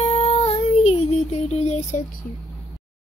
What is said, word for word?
He's so cute.